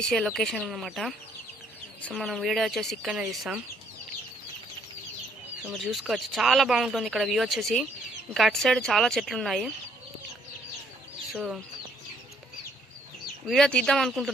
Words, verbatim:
తీసే లొకేషన్ అన్నమాట. సో మనం వీడియో వచ్చేసి ఇక్కడనే తీస్తాం. సో మీరు చూసుకోవచ్చు, చాలా బాగుంటుంది ఇక్కడ వ్యూ వచ్చేసి. ఇంకా అటు సైడ్ చాలా చెట్లు ఉన్నాయి. సో వీడియో తీద్దాం అనుకుంటున్నాను.